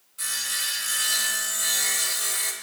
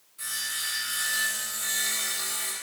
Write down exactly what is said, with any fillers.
(no speech)